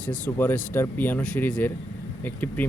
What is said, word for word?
superstar piano সিরিজের একটি